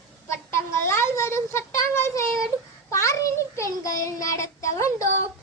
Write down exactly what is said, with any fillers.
பட்டங்களால் வரும் சட்டங்கள் செய்வதும் பாரினி பெண்கள் நடத்த வேண்டும்.